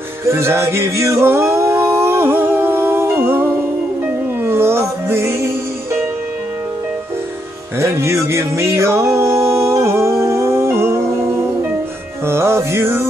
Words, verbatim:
'cause I give you all of me, and you give me all of you.